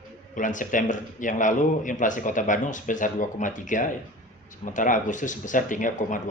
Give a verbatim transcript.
bulan September yang lalu inflasi Kota Bandung sebesar dua koma tiga, ya. Sementara Agustus sebesar tiga koma dua.